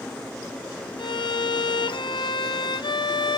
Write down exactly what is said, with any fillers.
(no speech)